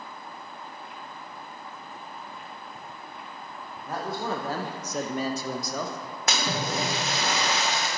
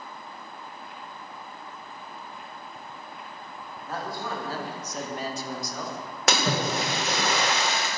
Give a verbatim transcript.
That was one of them, said the man to himself.